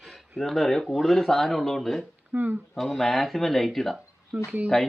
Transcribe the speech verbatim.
ഇതെന്താ പറയാ കൂടുതൽ സാധനം ഉള്ളതുകൊണ്ട് നമുക്ക് മാക്സിമം ലൈറ്റ് ഇടാം.